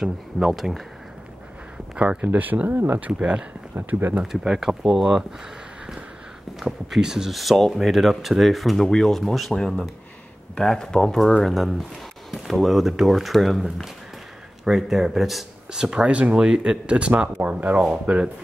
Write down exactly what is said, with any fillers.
melting. Car condition, eh, not too bad. Not too bad, not too bad. A couple, uh, couple pieces of salt made it up today from the wheels, mostly on the back bumper and then below the door trim and right there. But it's surprisingly, it, it's not warm at all, but it,